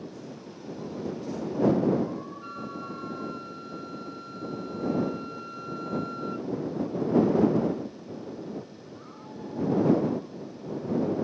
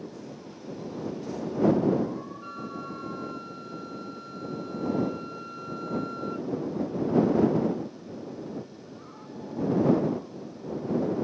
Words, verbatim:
(no speech)